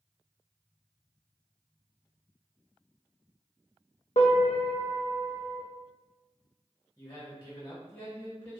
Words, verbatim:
You haven't given up the idea of pitching?